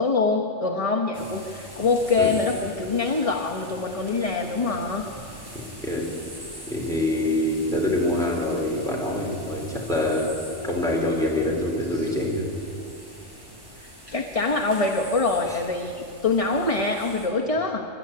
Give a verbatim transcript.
Luôn, được hông? Vậy cũng cũng ô kê mà nó cũng, kiểu, ngắn gọn, tụi mình còn đi làm nữa mà. Ô kê. Vậy thì để tôi đi mua hoa rồi bà nói, rồi chắc là công đây dọn dẹp thì để tui để tui rửa chén. Chắc chắn là ông phải rửa rồi, tại vì tui nấu mà, ông phải rửa chứ.